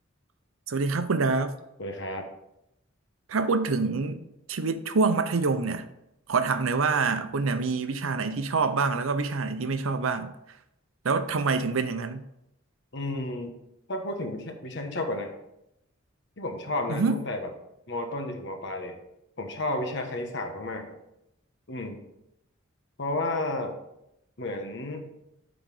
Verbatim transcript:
สวัสดีครับคุณดาฟเลยครับถ้าพูดถึงชีวิตช่วงมัธยมเนี่ยขอถามหน่อยว่าคุณเนี่ยมีวิชาไหนที่ชอบบ้างแล้วก็วิชาไหนที่ไม่ชอบบ้างแล้วทำไมถึงเป็นอย่างนั้นอืมถ้าพูดถึงวิชาวิชาที่ชอบกว่านั้นที่ผมชอบนะอือฮึตั้งแต่แบบมต้นจนถึงมปลายเลยผมชอบวิชาคณิตศาสตร์มากๆอืมเพราะว่าเหมือน